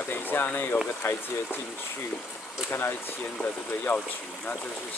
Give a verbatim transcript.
等一下呢，有个台阶进去，会看到一间的这个药局，那这是